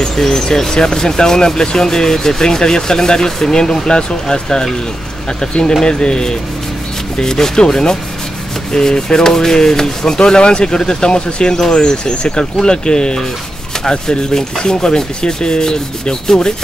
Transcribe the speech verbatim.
Este, se, se ha presentado una ampliación de, de treinta días calendarios, teniendo un plazo hasta el hasta fin de mes de, de, de octubre, ¿no? Eh, pero el, con todo el avance que ahorita estamos haciendo, eh, se, se calcula que hasta el veinticinco a veintisiete de octubre